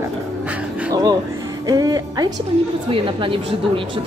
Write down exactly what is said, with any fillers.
O, a jak się Pani pracuje na planie Brzyduli? Czy